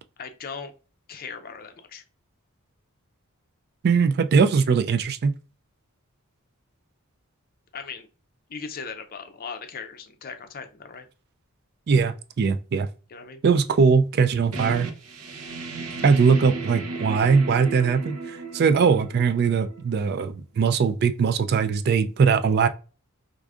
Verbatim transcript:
I don't care about her that much. Mm, but the elf is really interesting. I mean, you could say that about a lot of the characters in Attack on Titan, though, right? Yeah, yeah, yeah. You know what I mean? It was cool catching on fire. I had to look up like why why did that happen? Said, oh, apparently the the muscle big muscle titans they put out a lot.